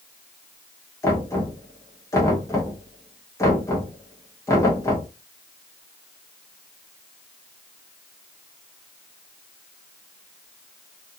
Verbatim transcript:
(no speech)